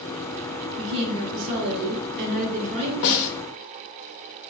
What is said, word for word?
He came here to sell it, and I've been trying to...